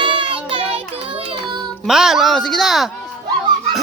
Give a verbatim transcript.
birthday to you. Mahal, oh, sige na.